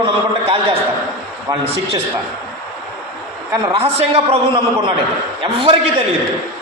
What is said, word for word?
నమ్ముకుంటే కాల్ చేస్తాను, వాళ్ళని శిక్షిస్తాను. కానీ రహస్యంగా ప్రభువు నమ్ముకున్నాడు, ఎవ్వరికీ తెలియదు.